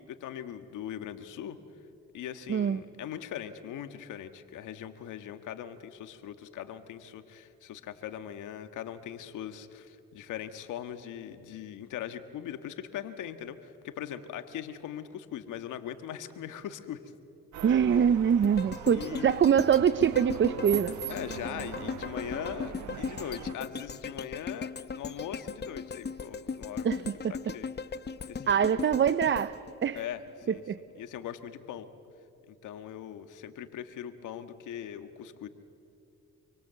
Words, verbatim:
eu tenho um amigo do Rio Grande do Sul e assim, hum. é muito diferente, muito diferente. A região por região, cada um tem suas frutas, cada um tem su, seus cafés da manhã, cada um tem suas diferentes formas de, de interagir com comida. Por isso que eu te perguntei, entendeu? Porque, por exemplo, aqui a gente come muito cuscuz, mas eu não aguento mais comer cuscuz. Já comeu todo tipo de cuscuz, né? É, já, e de manhã e de noite. Às vezes de manhã, no almoço e de noite. Aí, pô, uma hora, sabe que... Ah, já carboidrato. É, sim, sim. E assim, eu gosto muito de pão. Então eu sempre prefiro o pão do que o cuscuz.